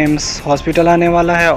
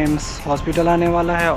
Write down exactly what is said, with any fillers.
AIIMS hospital आने वाला है।